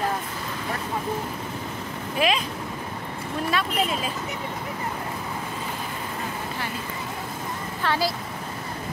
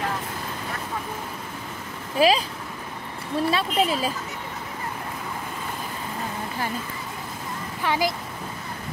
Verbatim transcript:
ए मुन्ना कुठे गेले? ठाणे ठाणे